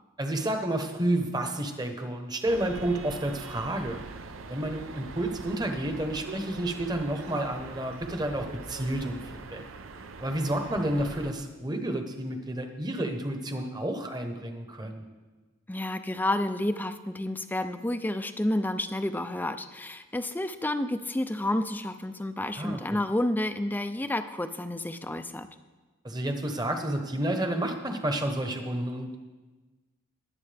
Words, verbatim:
Also ich sage immer früh, was ich denke und stelle meinen Punkt oft als Frage. Wenn mein Impuls untergeht, dann spreche ich ihn später nochmal an oder bitte dann auch gezielt um Feedback. Aber wie sorgt man denn dafür, dass ruhigere Teammitglieder ihre Intuition auch einbringen können? Ja, gerade in lebhaften Teams werden ruhigere Stimmen dann schnell überhört. Es hilft dann, gezielt Raum zu schaffen, zum Beispiel Ah, mit einer okay. Runde, in der jeder kurz seine Sicht äußert. Also jetzt, wo du sagst, unser Teamleiter, der macht manchmal schon solche Runden.